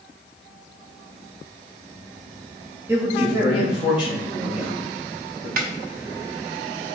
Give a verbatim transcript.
It would be very unfortunate for them.